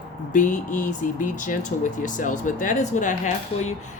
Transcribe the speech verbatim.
Be easy, be gentle with yourselves. But that is what I have for you.